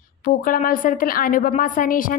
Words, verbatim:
പൂക്കള മത്സരത്തിൽ അനുപമ സനീഷ്